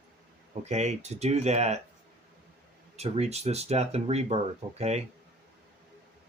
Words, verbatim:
okay, to do that, to reach this death and rebirth, okay?